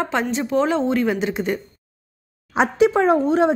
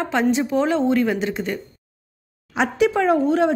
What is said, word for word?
பஞ்சு போல ஊறி வந்திருக்குது. அத்திப்பழம் ஊற